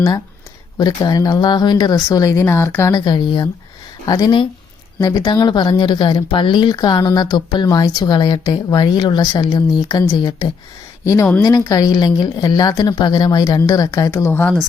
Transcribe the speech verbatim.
ഒരു കാര്യം, അള്ളാഹുവിൻ്റെ റസൂൽ ഇതിനാർക്കാണ് കഴിയുക? അതിന് നബി തങ്ങൾ പറഞ്ഞൊരു കാര്യം, പള്ളിയിൽ കാണുന്ന തുപ്പൽ മായ്ച്ചു കളയട്ടെ, വഴിയിലുള്ള ശല്യം നീക്കം ചെയ്യട്ടെ. ഇനി ഒന്നിനും കഴിയില്ലെങ്കിൽ എല്ലാത്തിനും പകരമായി രണ്ട് റക്അത്ത് ളുഹാ നിസ്കരിക്കും.